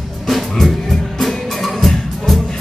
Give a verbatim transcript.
(no speech)